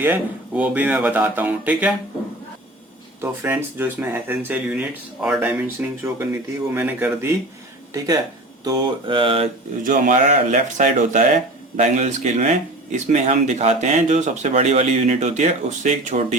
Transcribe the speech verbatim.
है वो भी मैं बताता हूँ, ठीक है। तो फ्रेंड्स जो इसमें एसेंशियल यूनिट्स और डायमेंशनिंग शो करनी थी वो मैंने कर दी, ठीक है। तो जो हमारा लेफ्ट साइड होता है डायगोनल स्केल में, इसमें हम दिखाते हैं जो सबसे बड़ी वाली यूनिट होती है उससे एक छोटी